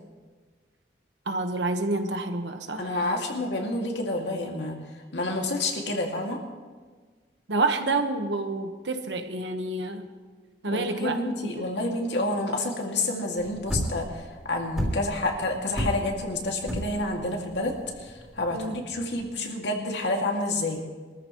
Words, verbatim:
اه، دول عايزين ينتحروا بقى، انا صح؟ ما اعرفش هما بيعملوا ليه كده والله، يعني ما ما انا ما وصلتش لكده، فاهمه؟ ده واحدة و- وبتفرق يعني، ما والله بالك يا بقى. بنتي، والله يا بنتي، اه هم اصلا كانوا لسه منزلين بوست عن كذا ح... كذا حاله جت في مستشفى كده هنا عندنا في البلد. هبعتهولك، شوفي شوفي بجد الحالات عامله ازاي.